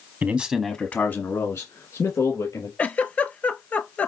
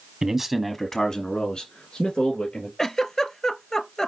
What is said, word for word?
An instant after Tarzan arose, Smith Oldwick and the...